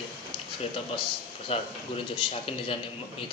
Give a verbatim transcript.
శ్వేతప్రసాద్ గురించి షాకింగ్ నిజాన్ని మీతో